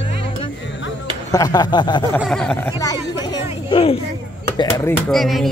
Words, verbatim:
Qué rico.